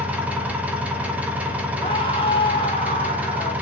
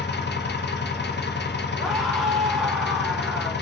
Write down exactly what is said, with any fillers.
(no speech)